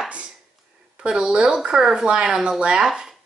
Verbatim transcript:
Put a little curved line on the left